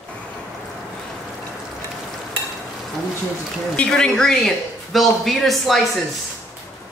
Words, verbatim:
Secret ingredient, Velveeta slices.